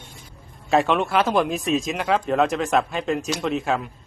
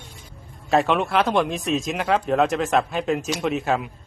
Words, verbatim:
ไก่ของลูกค้าทั้งหมดมีสี่ชิ้นนะครับเดี๋ยวเราจะไปสับให้เป็นชิ้นพอดีคำ